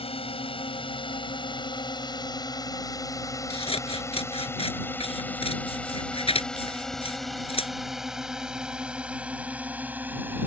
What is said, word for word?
(no speech)